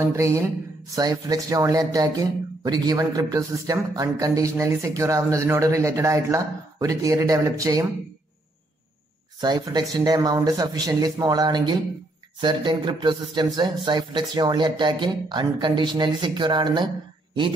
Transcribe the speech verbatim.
ത്രീയിൽ cipher text only അറ്റാക്കിൽ ഒരു given crypto system unconditionally secure ആവുന്നതിനോട് related ആയിട്ടുള്ള ഒരു തിയറി ഡെവലപ്പ് ചെയ്യും. സൈഫർ ടെക്സ്റ്റിന്റെ എമൗണ്ട് സഫീഷ്യന്റ്ലി സ്മോൾ ആണെങ്കിൽ certain crypto systems cipher text only അറ്റാക്കിൽ unconditionally secure ആണെന്ന്